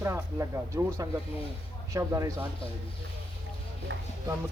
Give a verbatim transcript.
ਤਰ੍ਹਾਂ ਲੱਗਾ? ਜ਼ਰੂਰ ਸੰਗਤ ਨੂੰ ਸ਼ਬਦਾਂ ਦੀ ਸਾਂਝ ਪਾਏਗੀ। ਕੰਮ